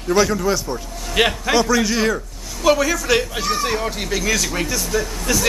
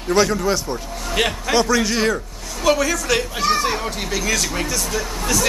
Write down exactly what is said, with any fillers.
You're welcome to Westport. Yeah. What brings you here? Well, we're here for the, as you can see, R T E Big Music Week. This is the this is the